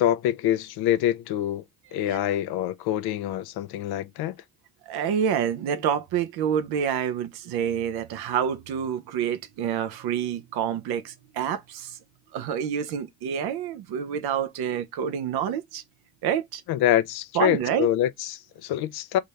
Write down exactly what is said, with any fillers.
topic is related to A I or coding or something like that. Uh, yeah, the topic would be, I would say, that how to create uh, free complex apps uh, using A I without uh, coding knowledge, right? And that's Fun, great. So right? let's so let's start.